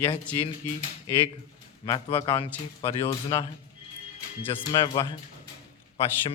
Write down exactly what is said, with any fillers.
यह चीन की एक महत्वाकांक्षी परियोजना है जिसमें वह पश्चिमी